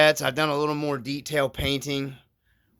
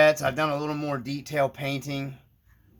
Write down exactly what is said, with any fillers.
I've done a little more detail painting